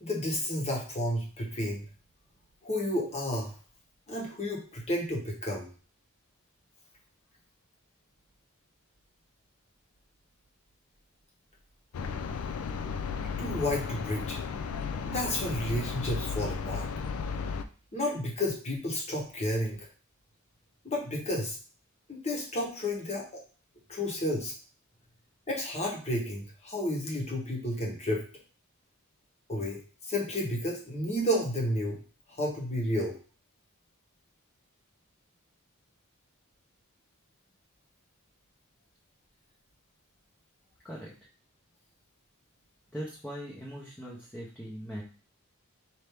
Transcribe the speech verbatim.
The distance that forms between who you are and who you pretend to become. Too wide to bridge. That's when relationships fall apart. Not because people stop caring, but because they stop showing their true selves. It's heartbreaking how easily two people can drift away simply because neither of them knew how to be real. Correct. That's why emotional safety matters.